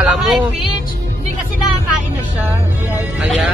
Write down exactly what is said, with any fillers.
Alam mo. Hindi kasi nakakain na siya. Ayan.